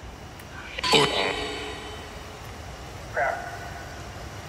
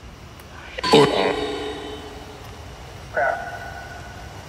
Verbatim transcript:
Lord.